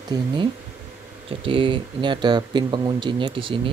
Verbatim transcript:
Seperti ini. Jadi ini ada pin penguncinya di sini.